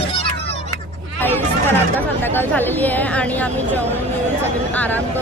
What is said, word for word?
तर आता संध्याकाळ झालेली आहे आणि आम्ही जेवण घेऊन सगळे आराम